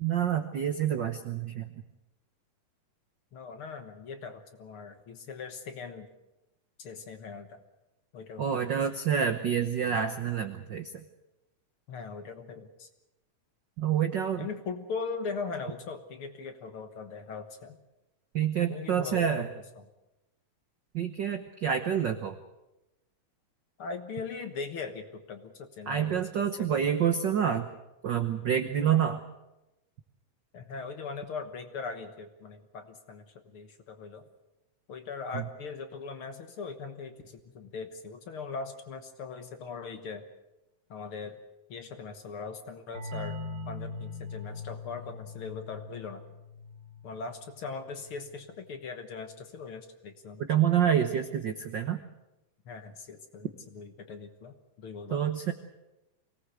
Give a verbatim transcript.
না না, পিএসসি তে পারছি না বেশি একটা। না না না না, ইয়েটা হচ্ছে তোমার ইউসিএল এর সেকেন্ড যে সেমিফাইনালটা, ওইটার ও, কথা এটা বলছি। হচ্ছে পিএসজি আর আর্সেনালের মধ্যে হয়েছে। হ্যাঁ, ওইটার কথাই বলছি। ওইটাও। এমনি ফুটবল দেখা হয় না বুঝছো, ক্রিকেট টিকেট হালকা পাতলা দেখা হচ্ছে। ক্রিকেট তুমি তো কি হচ্ছে। ফলো করতেছো? ক্রিকেট কি আইপিএল দেখো? আইপিএলই দেখি আর কি টুকটাক, বুঝছো, চেন্নাই আইপিএল তো হচ্ছে বা ইয়ে সিএসকে। করছে না, ব্রেক দিল না। হ্যাঁ, ওই যে মানে তোমার ব্রেকটার আগে যে মানে পাকিস্তানের সাথে যে ইস্যুটা হইলো, ওইটার আগ দিয়ে যতগুলো ম্যাচ হয়েছে ওইখান থেকে কিছু কিছু দেখছি, বুঝছো। যেমন লাস্ট ম্যাচটা হয়েছে তোমার ওই যে আমাদের ইয়ের সাথে ম্যাচ হলো, রাজস্থান রয়্যালস আর পাঞ্জাব কিংসের যে ম্যাচটা হওয়ার কথা ছিল, এগুলো তো আর হইলো না। তোমার লাস্ট হচ্ছে আমাদের সিএসকে এর সাথে কেকেআর এর যে ম্যাচটা ছিল, ওই ম্যাচটা দেখছিলাম। ওটা মনে হয় সিএসকে জিতছে, তাই না? হ্যাঁ হ্যাঁ, সিএসকে জিতছে, দুই উইকেটে জিতলো, দুই বল তো হচ্ছে